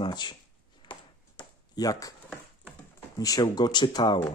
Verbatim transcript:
znać, jak mi się go czytało.